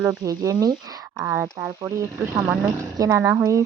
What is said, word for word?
ভেজে নিই। আর তারপরে একটু সামান্য চিকেন আনা হয়ে